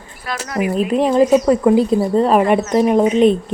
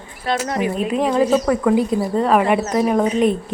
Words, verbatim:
ഇത് ഞങ്ങളിപ്പോൾ പോയിക്കൊണ്ടിരിക്കുന്നത് അവിടെ അടുത്ത് തന്നെയുള്ള ഒരു ലേക്ക്